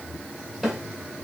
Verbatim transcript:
(no speech)